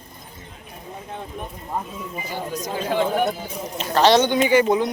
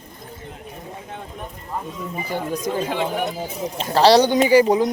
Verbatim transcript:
काय झालं तुम्ही काही बोलून